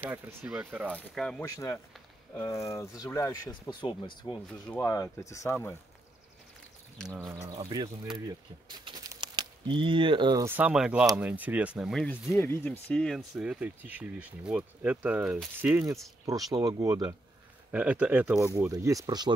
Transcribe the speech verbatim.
Какая красивая кора, какая мощная э, заживляющая способность. Вон заживают эти самые э, обрезанные ветки. И э, самое главное, интересное, мы везде видим сеянцы этой птичьей вишни. Вот, это сеянец прошлого года, э, это этого года. Есть прошлогодний.